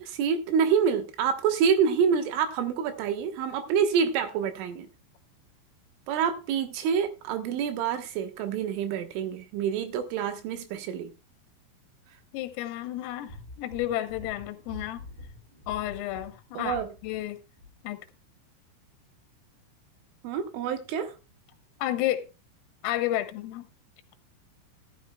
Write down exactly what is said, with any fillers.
Seat नहीं मिलती, आपको सीट नहीं मिलती, आप हमको बताइए, हम अपनी सीट पे आपको बैठाएंगे, पर आप पीछे अगली बार से कभी नहीं बैठेंगे, मेरी तो क्लास में स्पेशली। ठीक है मैम, मैं अगली बार से ध्यान रखूँगा। और आगे हाँ और क्या, आगे आगे बैठूँगा।